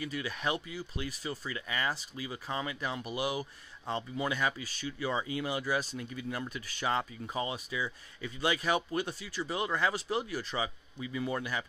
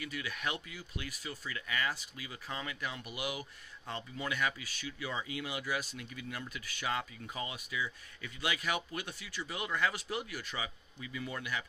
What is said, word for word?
can do to help you, please feel free to ask. Leave a comment down below. I'll be more than happy to shoot you our email address and then give you the number to the shop. You can call us there. If you'd like help with a future build or have us build you a truck, we'd be more than happy